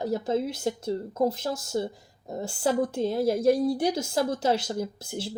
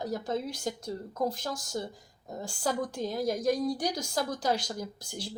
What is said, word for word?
il n'y a pas eu cette confiance euh, sabotée. Hein. Il y a, il y a une idée de sabotage. Ça vient, c'est, je,